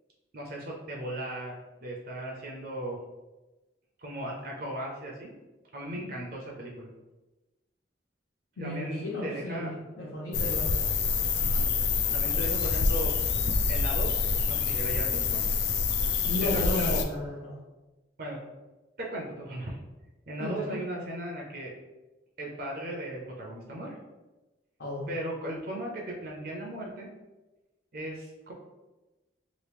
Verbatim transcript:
No sé, eso de volar, de estar haciendo como ac- acrobacia así. A mí me encantó esa película. Me También te imagino, deja, sí, es bonita igual. también te deja, por ejemplo, en la dos no sé si ya la hayas visto, te No, deja no, la como, verdad no. bueno, te cuento todo. En la dos hay Cuéntame. una escena en la que el padre del protagonista muere, Oh, pero la forma que te plantean la muerte es